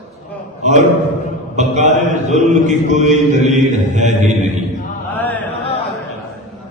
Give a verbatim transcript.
और बकाए जुल्म की कोई दलील है ही नहीं।